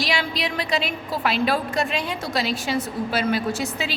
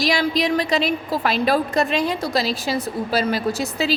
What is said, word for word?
milli ampere में current को find out कर रहे हैं तो कनेक्शंस ऊपर में कुछ इस तरीके